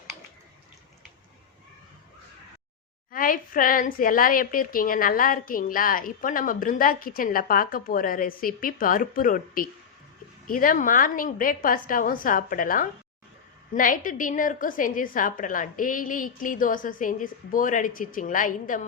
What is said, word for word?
Hi friends, எல்லோரும் எப்படி இருக்கீங்க? நல்லா இருக்கீங்களா? இப்போ நம்ம பிருந்தா கிச்சனில் பார்க்க போகிற ரெசிபி பருப்பு ரொட்டி. இதை மார்னிங் பிரேக்ஃபாஸ்ட்டாகவும் சாப்பிடலாம், நைட்டு டின்னருக்கும் செஞ்சு சாப்பிடலாம். டெய்லி இட்லி தோசை செஞ்சு போர் அடிச்சிச்சிங்களா, இந்த